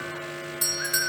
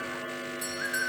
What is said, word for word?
(no speech)